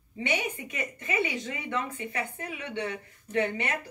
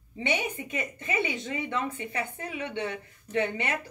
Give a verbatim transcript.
Mais c'est très léger, donc c'est facile là, de, de le mettre